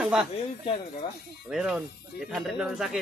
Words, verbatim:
Ba? Meron. eight hundred naman sa akin.